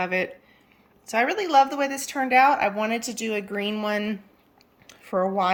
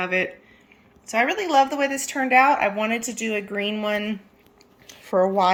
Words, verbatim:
have it. So I really love the way this turned out. I wanted to do a green one for a while.